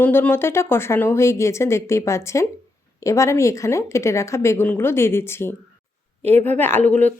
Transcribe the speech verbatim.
সুন্দর মতো এটা কষানো হয়ে গিয়েছে, দেখতেই পাচ্ছেন। এবার আমি এখানে কেটে রাখা বেগুনগুলো দিয়ে দিচ্ছি। এইভাবে আলুগুলো